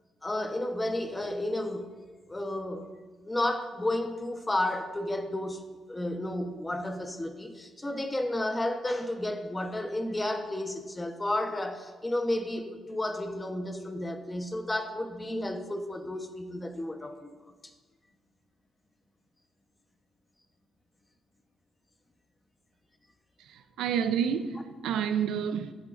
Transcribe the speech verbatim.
uh, you know very uh, you know uh, not going too far to get those uh, you know water facility, so they can uh, help them to get water in their place itself, or uh, you know maybe two or three kilometers from their place, so that would be helpful for those people that you were talking about. I agree. And uh,